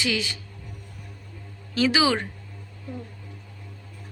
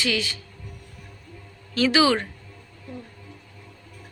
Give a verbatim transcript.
ইঁদুর